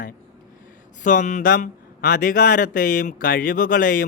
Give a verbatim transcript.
സ്വന്തം അധികാരത്തെയും കഴിവുകളെയും